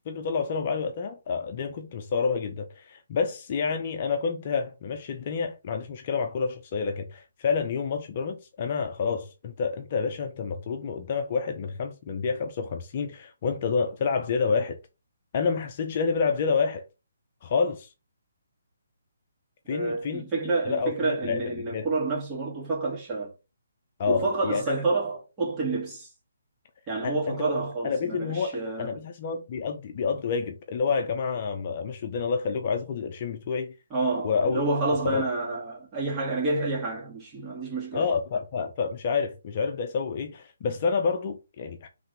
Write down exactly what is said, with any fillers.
فيلم طلع سنة وعلي وقتها، آه، دي انا كنت مستغربها جدا. بس يعني انا كنت ها ممشي الدنيا، ما عنديش مشكله مع كولر شخصيه، لكن فعلا يوم ماتش بيراميدز انا خلاص، انت انت يا باشا، انت مطرود من قدامك واحد من خمس من دقيقه خمسة وخمسين، وانت ضا- بتلعب زياده واحد. انا ما حسيتش الاهلي بيلعب زياده واحد خالص. فين آه، فين فين الفكره الاداء او فين الفكره ان ان التكتيكات؟ كولر نفسه برضه فقد الشغف، اه وفقد يعني انا السيطره في اوضه اللبس. يعني هو انت فقدها انا خالص، بقيت ما ان بقاش. هو انا بقيت حاسس ان هو بيقضي بيقضي واجب، اللي هو يا جماعه م- مشوا الدنيا الله يخليكم، عايز اخد القرشين بتوعي اه اللي واول ما هو اخدهم خلاص بقى، خلاص. انا اي حاجه، انا جاي في اي حاجه، مش ما عنديش مشكله. اه ف- ف- فمش عارف مش عارف ده يسوي ايه. بس انا برضو يعني